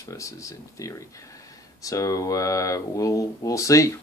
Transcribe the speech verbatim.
versus in theory. So uh, we'll we'll see.